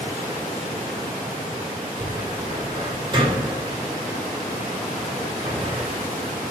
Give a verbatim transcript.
(no speech)